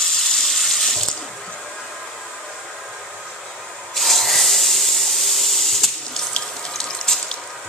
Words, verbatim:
(no speech)